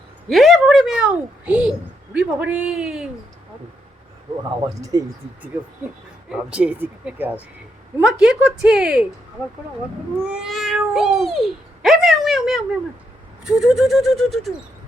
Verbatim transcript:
এ বাবারে মেও উড়ি বাবারে ও আওয়াজটা এই দিক থেকে ভাবছি এই দিক থেকে আসছে মা কে করছে আবার করো আবার করো এই মেও মেও মেও মেও চু চু চু চু চু চু